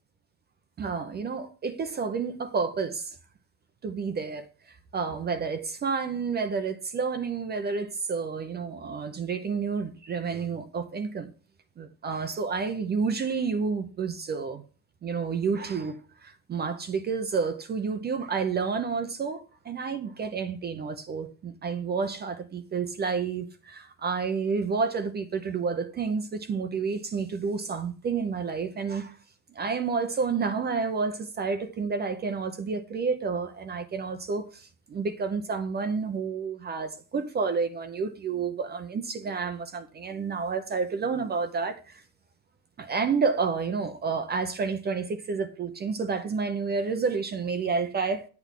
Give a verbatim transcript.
Uh, you know, it is serving a purpose to be there. Uh, whether it's fun, whether it's learning, whether it's uh, you know uh, generating new revenue of income. Uh, so I usually use uh, you know YouTube much, because uh, through YouTube I learn also and I get entertained also. I watch other people's life. I watch other people to do other things, which motivates me to do something in my life. And I am also now I have also started to think that I can also be a creator, and I can also become someone who has a good following on YouTube, on Instagram or something. And now I've started to learn about that. And uh, you know uh, as twenty twenty-six is approaching, so that is my new year resolution. Maybe I'll try